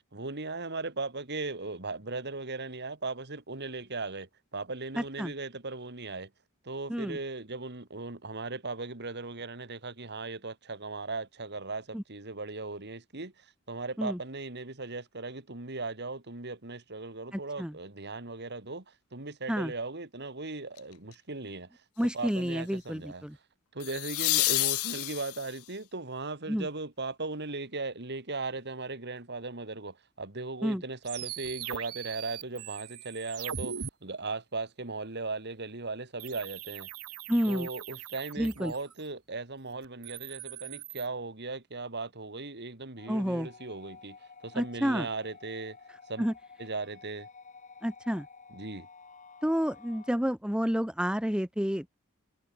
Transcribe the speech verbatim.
वो नहीं आए हमारे पापा के अ, भा ब्रदर वगैरह नहीं आए, पापा सिर्फ़ उन्हें लेके आ गए। पापा लेने उन्हें अच्छा। भी गए थे पर वो नहीं आए। तो फिर हुँ, जब उन उन हमारे पापा के ब्रदर वगैरह ने देखा कि हाँ, ये तो अच्छा कमा रहा है, अच्छा कर रहा है, सब हुँ, चीज़ें बढ़िया हो रही हैं इसकी, तो हमारे हुँ, पापा ने इन्हें भी सजेस्ट करा कि तुम भी आ जाओ, तुम भी अपना स्ट्रगल करो, थोड़ा अच्छा। अ, ध्यान वगैरह दो, तुम भी सेटल हाँ, हो जाओगे, इतना कोई अ, मुश्किल नहीं है। तो मुश्किल पापा नहीं ने है, ऐसे बिल्कुल, समझाया। बिल्कुल। तो जैसे कि इम इमोशनल की बात आ रही थी, तो वहाँ फिर हुँ, जब पापा उन्हें लेके आए लेके आ रहे थे हमारे ग्रैंडफ़ादर मदर को। अब देखो कोई हुँ, इतने सालों से एक जगह पे रह रहा है, तो जब वहाँ से चले आएगा तो ग आस-पास के मोहल्ले वाले, गली वाले सभी आ जाते हैं। हुँ, तो उस टाइम एक बिल्कुल। बहुत ऐसा माहौल बन गया था जैसे पता नहीं क्या हो गया, क्या बात हो गई, एकदम ओहो! भीड़-भीड़ सी हो गई थी। तो सब अच्छा। मिलने आ रहे थे, सब मिलके जा रहे थे। अच्छा, जी। तो जब वो लोग आ रहे थे